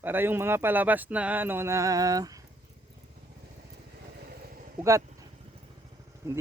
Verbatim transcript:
para yung mga palabas na ano na ugat